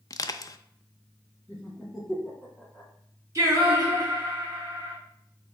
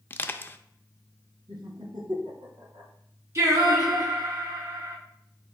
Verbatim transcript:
Cute.